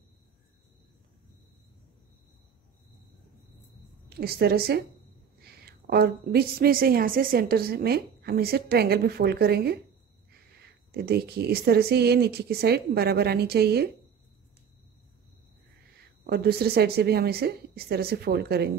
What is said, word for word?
इस तरह से, और बीच में से यहाँ से सेंटर में हम इसे ट्रायंगल में फोल्ड करेंगे। तो देखिए इस तरह से ये नीचे की साइड बराबर आनी चाहिए, और दूसरे साइड से भी हम इसे इस तरह से फोल्ड करेंगे।